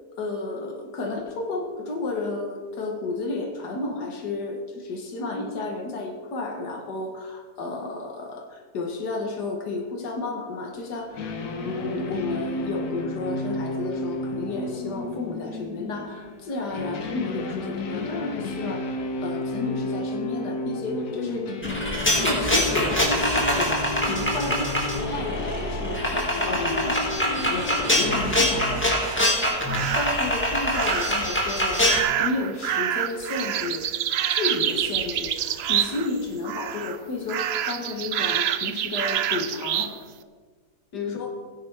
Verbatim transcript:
呃，可能中国中国人的骨子里传统还是就是希望一家人在一块儿，然后呃有需要的时候可以互相帮忙嘛。就像嗯我们有比如说生孩子的时候，肯定也希望父母在身边，那自然而然父母有事情的时候，当然是希望呃子女是在身边的，毕竟这是你自己的事情，对吧？你换一个时代的就是嗯也肯定是这样。但是呢，现在我刚才说的，你有时间的限制、距离的限制，你心里只能把这个愧疚当成一种平时的补偿。比如说，